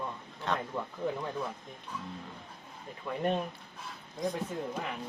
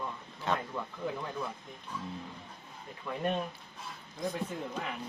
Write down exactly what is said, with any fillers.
น้องใหม่ลวกเพื่อนน้องใหม่ลวกดิเด็กถ้วยนึงไม่ได้ไปซื้อมาอ่าน